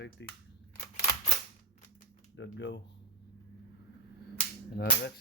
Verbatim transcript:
That go. And uh, that's